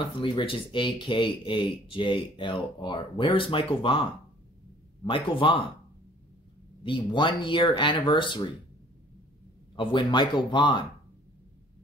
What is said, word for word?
Jonathan Lee Riches, a k a. J L R. Where is Michael Vaughn? Michael Vaughn. The one-year anniversary of when Michael Vaughn